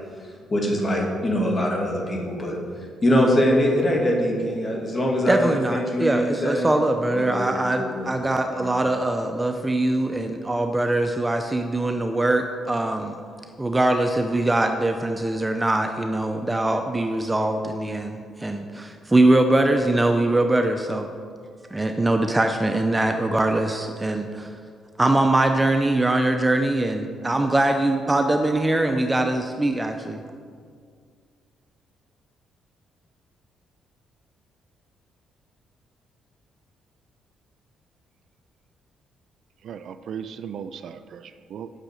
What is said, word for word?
which is like, you know, a lot of other people. But you know what I'm saying? It, it ain't that deep, King. As long as I can Definitely not. affect you, you Yeah, know what I'm it's it's saying? all love, brother. I I, I got a lot of uh, love for you and all brothers who I see doing the work. Um, regardless if we got differences or not, you know, that'll be resolved in the end. And if we real brothers, you know, we real brothers. So and no detachment in that, regardless. And I'm on my journey, you're on your journey, and I'm glad you popped up in here and we got to speak actually. Right, all praise to the Most High, brethren. Well,